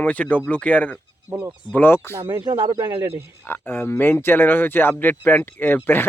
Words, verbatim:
হচ্ছে W care blogs main channel update pant